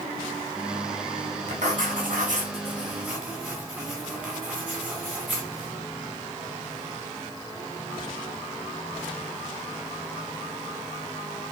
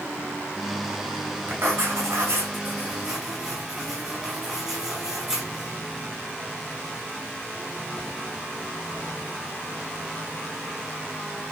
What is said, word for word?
(no speech)